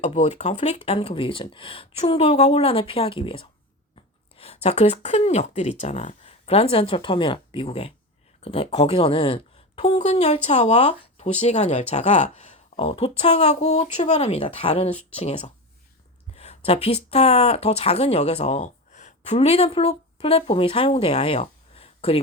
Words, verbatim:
avoid conflict and confusion. 충돌과 혼란을 피하기 위해서. 자, 그래서 큰 역들 있잖아. 그란드 센트럴 터미널, 미국에. 근데 거기서는 통근 열차와 도시간 열차가 어, 도착하고 출발합니다. 다른 수층에서. 자, 비슷한 더 작은 역에서 분리된 플로, 플랫폼이 사용돼야 해요.